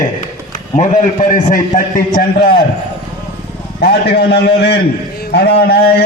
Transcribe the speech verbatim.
முதல் பரிசை தட்டி சென்றார். காட்டுகாநல்லூரின் கதாநாயகன்